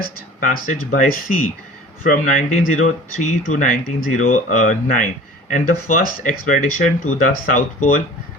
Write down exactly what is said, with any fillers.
passage by sea from nineteen oh three to nineteen oh nine, and the first expedition to the South Pole